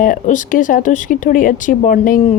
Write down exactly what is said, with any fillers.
उसके साथ उसकी थोड़ी अच्छी बॉन्डिंग